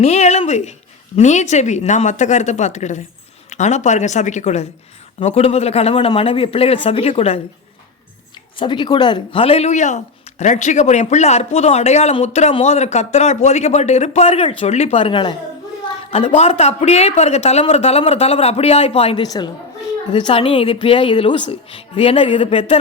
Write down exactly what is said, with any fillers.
நீ எழும்பு, நீ செவி, நான் மற்ற காரியத்தை பார்த்துக்கிட்டது. ஆனால் பாருங்கள், சபிக்கக்கூடாது. நம்ம குடும்பத்தில் கணவனை மனைவியை பிள்ளைகளை சபிக்கக்கூடாது, சபிக்கக்கூடாது. ஹல்லேலூயா. ரட்சிக்கப்படும் என் பிள்ளை அற்புதம், அடையாளம், முத்திரை, மோதிரம், கத்தரால் போதிக்கப்பட்டு இருப்பார்கள் சொல்லி பாருங்களேன். அந்த வார்த்தை அப்படியே பாருங்கள், தலைமுறை தலைமுறை தலைமுறை அப்படியே பாய்ந்து செல்லும். இது சனி, இது பேய், இது லூசு, இது என்ன, இது பெத்த